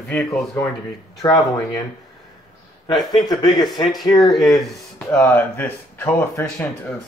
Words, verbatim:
the vehicle is going to be traveling in. And I think the biggest hint here is uh, this coefficient of